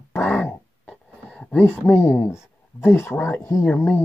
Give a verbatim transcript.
bank. This means, this right here means